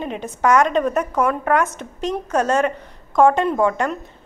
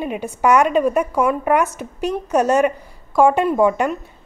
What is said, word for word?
and it is paired with a contrast pink color cotton bottom.